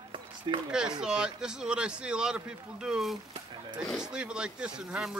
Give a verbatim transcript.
Okay, so I, this is what I see a lot of people do. They just leave it like this and hammer